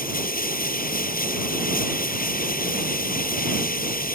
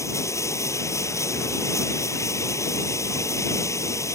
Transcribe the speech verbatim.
(no speech)